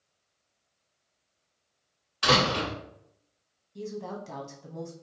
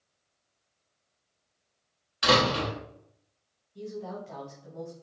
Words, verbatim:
He is without doubt the most